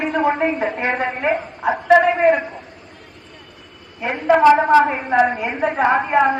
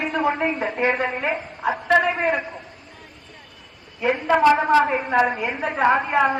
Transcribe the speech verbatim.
கொண்டு இந்த தேர்தலிலே அத்தனை பேருக்கும் எந்த மதமாக இருந்தாலும் எந்த ஜாதியாக